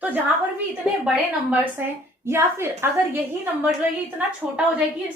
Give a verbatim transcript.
तो जहां पर भी इतने बड़े नंबर्स हैं या फिर अगर यही नंबर जो है ये इतना छोटा हो जाए कि